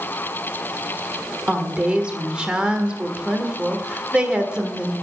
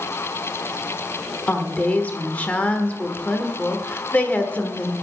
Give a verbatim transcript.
On days when shines were plentiful, they had something